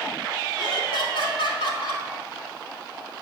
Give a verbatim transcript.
(no speech)